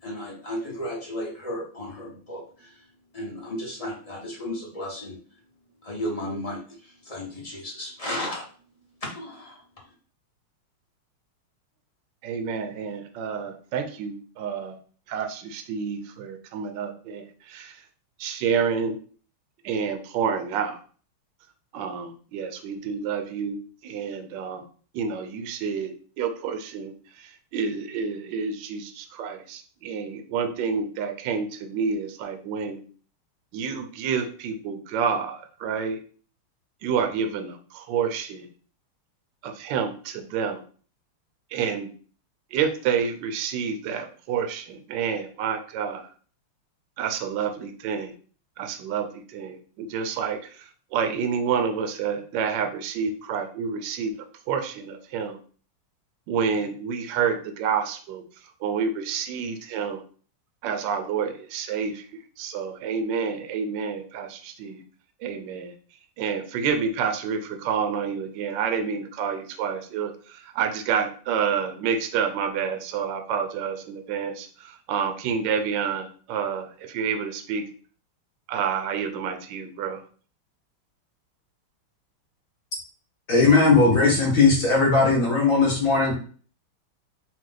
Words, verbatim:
and I, I congratulate her on her book. And I'm just thanking God. This room is a blessing. I yield my mic. Thank you, Jesus. Amen. And uh, thank you, uh, Pastor Steve, for coming up and sharing and pouring out. Um, yes, we do love you. And, um, you know, you said your portion is, is, is Jesus Christ. And one thing that came to me is like when you give people God, right, you are given a portion of him to them. And if they receive that portion, man, my God, that's a lovely thing. That's a lovely thing. And just like like any one of us that, that have received Christ, we received a portion of him when we heard the gospel, when we received him as our Lord and Savior. So amen, amen, Pastor Steve, amen. And forgive me, Pastor Rick, for calling on you again. I didn't mean to call you twice. It was, I just got uh, mixed up, my bad, so I apologize in advance. Um, King Devion, uh, if you're able to speak, uh, I yield the mic to you, bro. Amen. Well, grace and peace to everybody in the room on this morning.